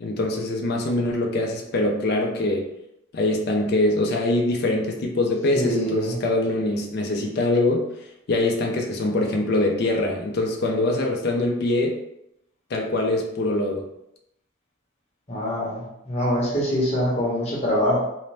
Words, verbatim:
Entonces es más o menos lo que haces, pero claro que hay estanques, o sea, hay diferentes tipos de peces, entonces cada uno necesita algo, y hay estanques que son, por ejemplo, de tierra. Entonces cuando vas arrastrando el pie, tal cual es puro lodo. Ah, no, es que sí suena como mucho trabajo.